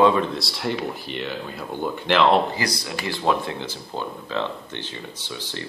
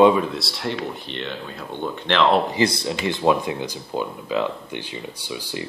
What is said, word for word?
Over to this table here, and we have a look. Now, oh, here's, and here's one thing that's important about these units. So see